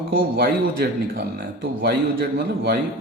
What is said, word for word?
आपको वाई और जेड निकालना है। तो वाई और जेड मतलब वाई